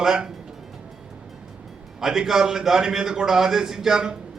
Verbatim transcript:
అధికారులను దాని మీద కూడా ఆదేశించాను.